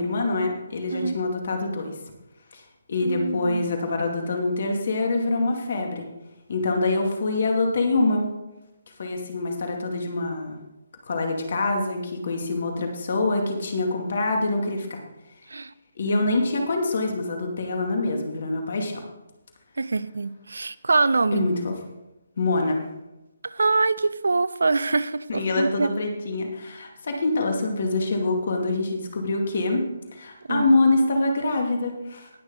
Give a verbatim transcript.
irmã, não é? Eles já tinham adotado dois. E depois acabaram adotando um terceiro e virou uma febre. Então daí eu fui e adotei uma. Que foi assim, uma história toda de uma colega de casa que conhecia uma outra pessoa que tinha comprado e não queria ficar. E eu nem tinha condições, mas adotei ela na mesma, virou minha paixão. Qual é o nome? É muito fofo. Mona. Ai, que fofa. E ela é toda pretinha. Só que então a surpresa chegou quando a gente descobriu que a Mona estava grávida.